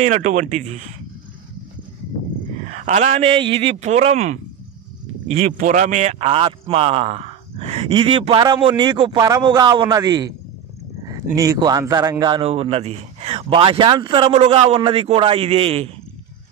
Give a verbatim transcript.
అయినటువంటిది. అలానే ఇది పురం, ఈ పురమే ఆత్మ. ఇది పరము, నీకు పరముగా ఉన్నది, నీకు అంతరంగాను ఉన్నది, భాషాంతరములుగా ఉన్నది కూడా ఇదే.